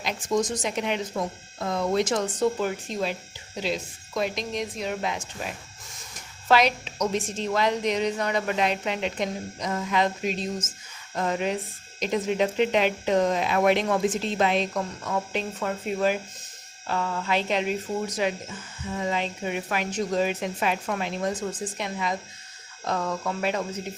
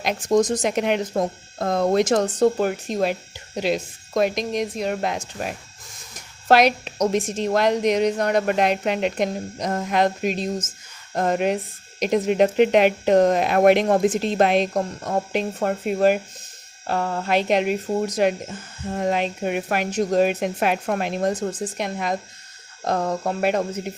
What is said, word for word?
exposed to secondhand smoke, uh, which also puts you at risk. Quitting is your best bet. Fight obesity. While there is not a diet plan that can uh, help reduce uh, risk, it is deducted that uh, avoiding obesity by com- opting for fewer uh, high-calorie foods uh, like refined sugars and fat from animal sources can help uh, combat obesity